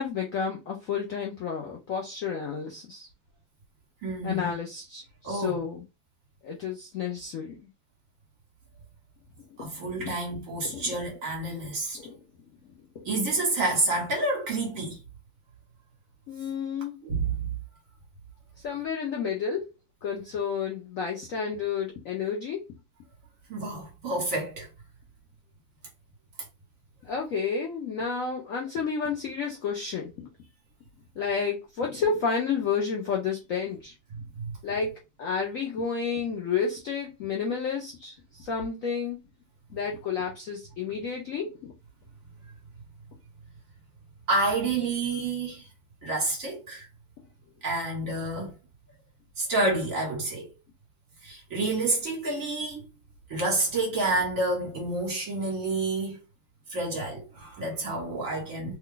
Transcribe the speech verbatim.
I've become a full-time pro- posture analysis Hmm. analyst, Oh, so it is necessary. a full-time posture analyst. Is this a sa- subtle or creepy? Hmm, somewhere in the middle, concerned bystander energy. Wow, perfect. Okay, now answer me one serious question. Like, what's your final version for this bench? Like, are we going realistic, minimalist, something that collapses immediately? Ideally rustic and uh, sturdy, I would say. Realistically rustic and um, emotionally fragile. That's how I can